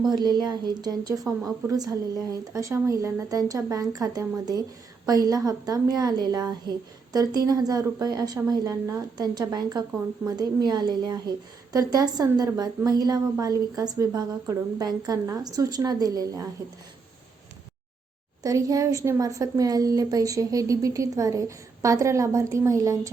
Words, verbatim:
भरलेले आहेत, ज्यांचे फॉर्म अप्रूव्ह झालेले आहेत, अशा महिलांना त्यांच्या बँक खात्यामध्ये पहिला हप्ता मिळालेला आहे. तर तीन हजार रुपये अशा महिलांना त्यांच्या बँक अकाउंटमध्ये मिळालेले आहेत. तर त्या संदर्भात महिला व बालविकास विभागाकडून बँकांना सूचना दिलेल्या आहेत. तर ह्या योजनेमार्फत मिळालेले पैसे हे डी बी टीद्वारे पात्र लाभार्थी महिलांच्या